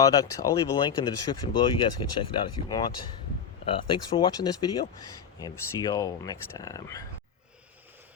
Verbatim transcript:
product. I'll leave a link in the description below. You guys can check it out if you want. Uh, thanks for watching this video, and we'll see y'all next time.